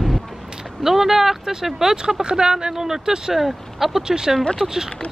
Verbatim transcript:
Donderdag, Tess heeft boodschappen gedaan en ondertussen appeltjes en worteltjes gekocht.